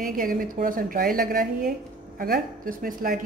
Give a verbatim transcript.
कि अगर मैं थोड़ा सा ड्राई लग रही है अगर तो इसमें स्लाइटली